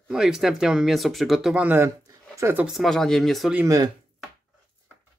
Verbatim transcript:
No i wstępnie mamy mięso przygotowane. Przed obsmażaniem nie solimy.